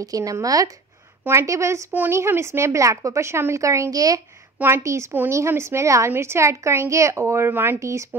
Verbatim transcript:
की नमक, one table spoon ही हम इसमें ब्लैक पेपर शामिल करेंगे, वन टीस्पून ही हम इसमें लाल मिर्च ऐड करेंगे और वन टीस्पून